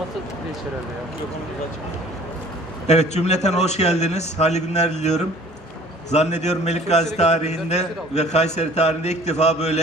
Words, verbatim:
Evet, cümleten hoş geldiniz. Hayırlı günler diliyorum. Zannediyorum Melik Gazi tarihinde ve Kayseri tarihinde ilk defa böyle